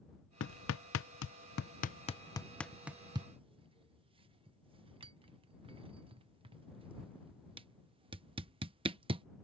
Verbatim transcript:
(no speech)